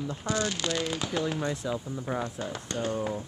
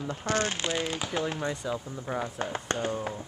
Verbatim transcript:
the hard way, killing myself in the process, so